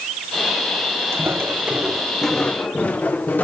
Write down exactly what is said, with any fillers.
(no speech)